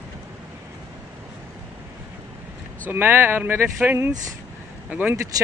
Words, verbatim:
So मैं और मेरे friends are going to check